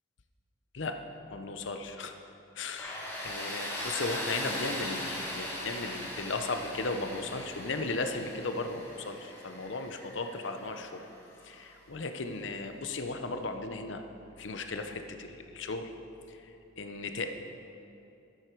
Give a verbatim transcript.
لأ، ما بنوصلش. آآ بُصّي، هو إحنا هنا بنعمل بنعمل اللي أصعب من كده وما بنوصلش، وبنعمل الأسهل من كده وبرضه ما بنوصلش، فالموضوع مش متوقف على نوع الشغل. ولكن آه، بُصّي، هو إحنا برضه عندنا هنا في مشكلة في حتّة ال الشغل، إن ت